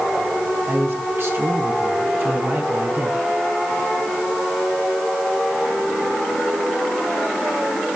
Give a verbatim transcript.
I was extremely proud to arrive when I did.